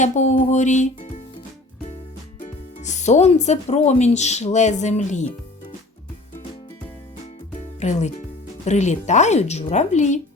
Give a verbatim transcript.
по угорі. Сонце промінь шле землі. Прилітають журавлі.